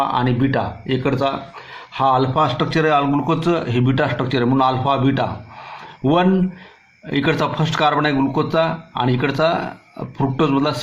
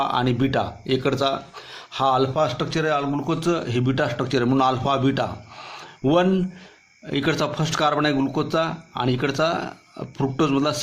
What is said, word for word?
आणि बीटा, इकडचा हा अल्फा स्ट्रक्चर आहे ग्लुकोजचं, हे बीटा स्ट्रक्चर आहे म्हणून अल्फा बीटा. वन इकडचा फर्स्ट कार्बन आहे ग्लुकोजचा आणि इकडचा फ्रुक्टोजमधला